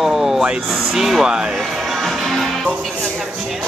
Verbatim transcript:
Oh, I see why.